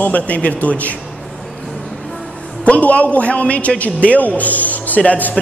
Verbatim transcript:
sombra tem virtude. Quando algo realmente é de Deus, será desprezado.